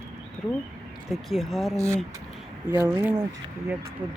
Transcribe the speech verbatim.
Про такі гарні ялиночки, як